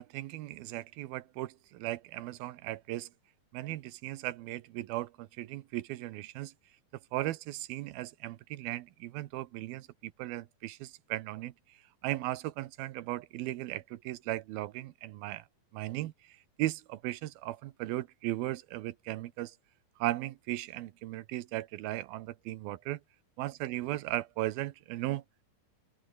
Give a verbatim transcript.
thinking exactly what puts like Amazon at risk. Many decisions are made without considering future generations. The forest is seen as empty land, even though millions of people and species depend on it. I am also concerned about illegal activities like logging and mi- mining. These operations often pollute rivers uh, with chemicals, harming fish and communities that rely on the clean water. Once the rivers are poisoned, you know